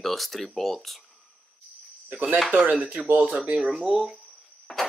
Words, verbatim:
those three bolts. The connector and the three bolts are being removed.